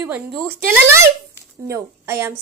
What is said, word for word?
Everyone, you still alive? No, I am